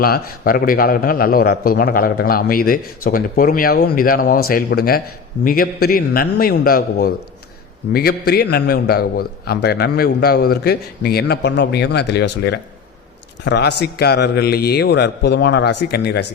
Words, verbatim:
வரக்கூடிய காலகட்டங்கள் நல்ல ஒரு அற்புதமான காலகட்டங்களாக அமையுது. ஸோ கொஞ்சம் பொறுமையாகவும் நிதானமாகவும் செயல்படுங்க. மிகப்பெரிய நன்மை உண்டாக போகுது, மிகப்பெரிய நன்மை உண்டாக போகுது. அந்த நன்மை உண்டாகுவதற்கு நீங்கள் என்ன பண்ணணும் அப்படிங்கிறத நான் தெளிவாக சொல்லிடுறேன். ராசிக்காரர்கள்லேயே ஒரு அற்புதமான ராசி கன்னி ராசி.